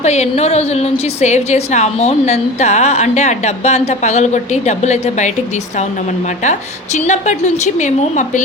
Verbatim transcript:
ఎన్నో రోజుల నుంచి సేవ్ చేసిన అమౌంట్ అంతా అంటే ఆ డబ్బా అంతా పగలగొట్టి డబ్బులు అయితే బయటికి తీస్తూ ఉన్నాం అనమాట. చిన్నప్పటి నుంచి మేము మా పిల్ల